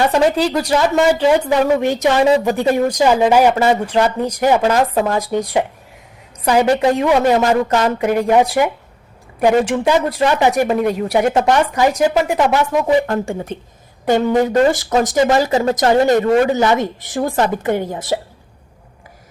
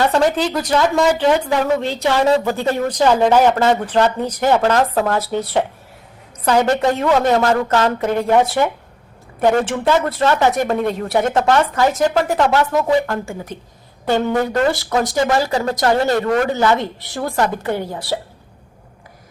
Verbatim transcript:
આ સમયથી ગુજરાતમાં ડ્રગ્સ દારૂનું વેચાણ વધી ગયું છે. આ લડાઈ આપણા ગુજરાતની છે, આપણા સમાજની છે. સાહેબે કહ્યું અમે અમારું કામ કરી રહ્યા છે ત્યારે ઝૂમતા ગુજરાત આજે બની રહ્યું છે. આજે તપાસ થાય છે પણ તે તપાસનો કોઈ અંત નથી. તેમ નિર્દોષ કોન્સ્ટેબલ કર્મચારીઓને રોડ લાવી શું સાબિત કરી રહ્યા છે.